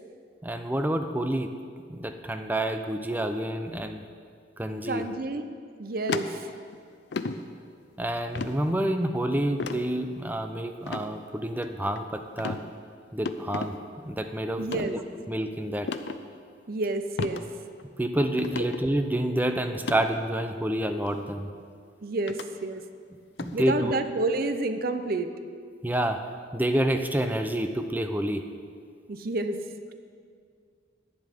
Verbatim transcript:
And what about Holi? The Thandai, Gujia again, and Kanji. Kanji, yes. And remember in Holi they uh, make uh, putting that bhang patta, that bhang that made of uh, Yes, milk in that. yes, yes, People re- literally drink that and start enjoying Holi a lot. Then yes, yes. they Without that, do, Holi is incomplete. yeah, they get extra energy to play Holi. Yes.